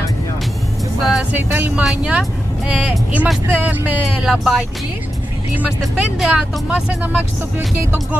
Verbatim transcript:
Στα, σε Ιταλία λιμάνια. Ε, είμαστε με λαμπάκι. Είμαστε πέντε άτομα σε ένα μάξι το οποίο καίει τον κόσμο.